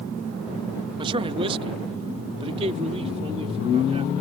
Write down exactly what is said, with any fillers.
But certainly whiskey, but it gave relief only for